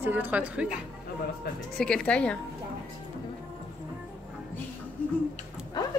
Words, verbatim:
C'est deux, trois trucs. C'est quelle taille? Ah,